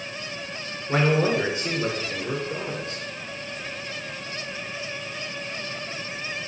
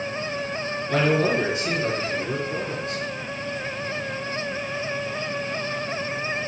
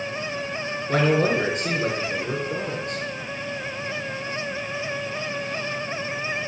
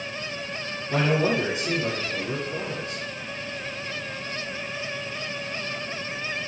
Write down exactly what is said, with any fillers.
Why, no wonder, it seemed like a finger of bronze.